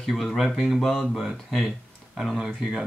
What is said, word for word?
he was rapping about, but hey, I don't know if he got